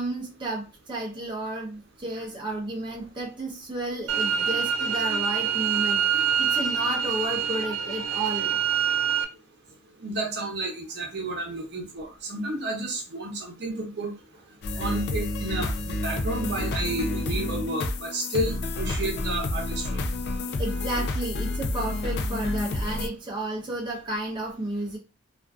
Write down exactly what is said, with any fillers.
subtitle or chess argument that is well just the right moment. It's not overproduct at all. That sounds like exactly what I'm looking for. Sometimes I just want something to put on it in a background while I read or work, but still appreciate the artistry. Exactly, it's a perfect for that, and it's also the kind of music